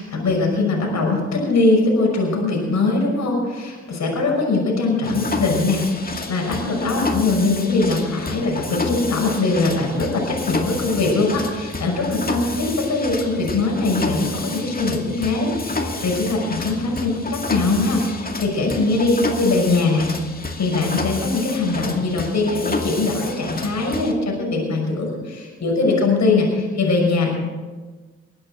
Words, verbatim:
Đặc biệt là khi mà bắt đầu thích nghi cái môi trường công việc mới, đúng không? Sẽ có rất là nhiều cái trăn trở nhất định nè, và đó đó là mọi người nên những điều làm phải, và đặc biệt chứng tỏ một điều là bạn rất là trách nhiệm với công việc luôn á, bạn rất là tâm huyết với cái công việc mới này, và bạn có cái suy nghĩ như thế. Vậy chúng ta bạn khám phá như cách nào ha? Thì kể mình nghe đi, khi về nhà thì bạn sẽ có những cái hành động gì đầu tiên để chuyển đổi trạng thái cho cái việc mà giữa giữa cái việc công ty nè, thì về nhà